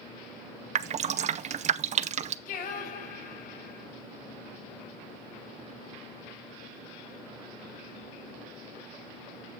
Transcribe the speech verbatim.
(no speech)